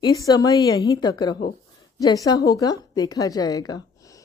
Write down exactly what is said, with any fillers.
इस समय यहीं तक रहो, जैसा होगा देखा जाएगा।